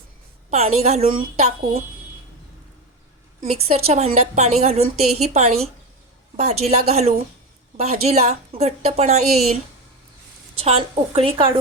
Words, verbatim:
पाणी घालून टाकू. मिक्सरच्या भांड्यात पाणी घालून तेही पाणी भाजीला घालू. भाजीला घट्टपणा येईल, छान उकळी काढू.